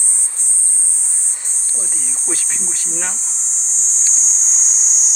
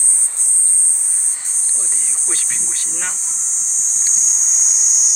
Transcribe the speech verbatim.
어디 꽃이 핀 곳이 있나?